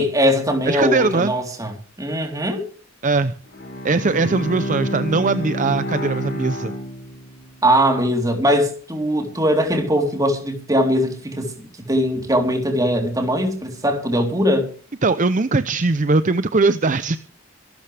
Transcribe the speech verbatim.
Essa também é, é cadeira, outra, né? Nossa. Uhum. É. Essa, essa é um dos meus sonhos, tá? Não a, a cadeira, mas a mesa. Ah, a mesa. Mas tu, tu é daquele povo que gosta de ter a mesa que fica que tem que aumenta de, de tamanho, se precisar, de altura? Então, eu nunca tive, mas eu tenho muita curiosidade.